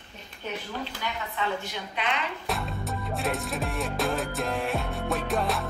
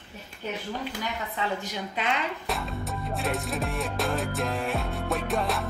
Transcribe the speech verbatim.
Ter junto, né, com a sala de jantar. Today's gonna be a good day. Wake up,